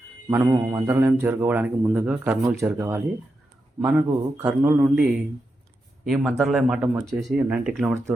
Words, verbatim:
మనము మంత్రాలయం చేరుకోవడానికి ముందుగా కర్నూలు చేరుకోవాలి. మనకు కర్నూలు నుండి ఈ మంత్రాలయం మఠం వచ్చేసి నైంటీ కిలోమీటర్స్